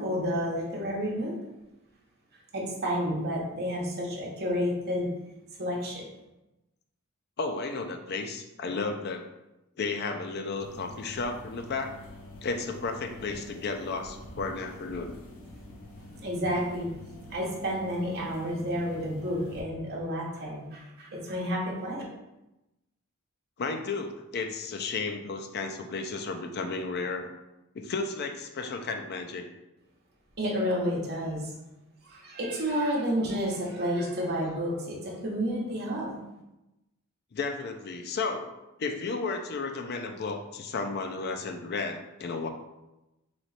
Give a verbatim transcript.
Oh, the literary mood? It's tiny, but they have such a curated selection. Oh, I know that place. I love that they have a little coffee shop in the back. It's the perfect place to get lost for an afternoon. Exactly. I spend many hours there with a book and a latte. It's my happy place. Mine too. It's a shame those kinds of places are becoming rare. It feels like special kind of magic. It really does. It's more than just a place to buy books, it's a community hub. Definitely. So, if you were to recommend a book to someone who hasn't read in a while,